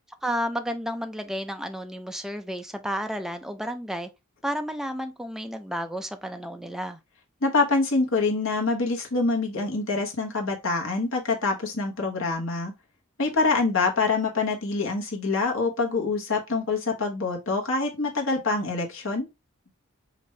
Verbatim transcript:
Tsaka magandang maglagay ng anonymous survey sa paaralan o barangay para malaman kung may nagbago sa pananaw nila. Napapansin ko rin na mabilis lumamig ang interes ng kabataan pagkatapos ng programa. May paraan ba para mapanatili ang sigla o pag-uusap tungkol sa pagboto kahit matagal pa ang eleksyon?